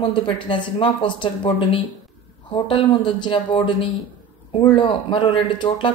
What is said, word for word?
ముందు పెట్టిన cinema poster బోర్డుని, hotel ముందుంచిన బోర్డుని, ఊళ్ళో మరో రెండు చోట్ల